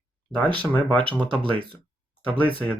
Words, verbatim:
Далі ми бачимо таблицю. Таблиця є